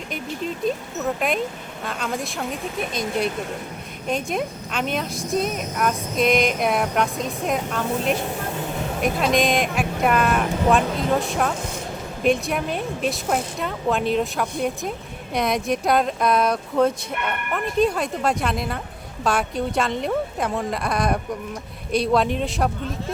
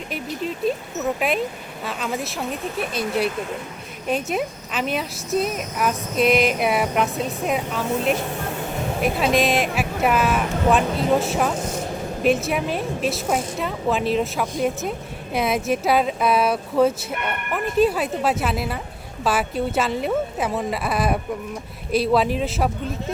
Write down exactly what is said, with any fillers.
এই ভিডিওটি পুরোটাই আমাদের সঙ্গে থেকে এনজয় করুন। এই যে আমি আসছি আজকে ব্রাসেলসের আমুলে, এখানে একটা ওয়ান ইউরো শপ, বেলজিয়ামে বেশ কয়েকটা ওয়ান ইউরো শপ রয়েছে, যেটার খোঁজ অনেকেই হয়তো বা জানে না, বা কেউ জানলেও তেমন এই ওয়ান ইউরো শপগুলিতে